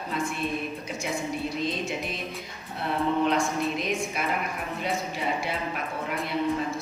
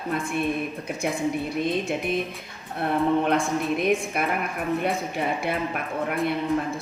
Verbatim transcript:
masih bekerja sendiri, jadi e, mengolah sendiri. Sekarang alhamdulillah sudah ada empat orang yang membantu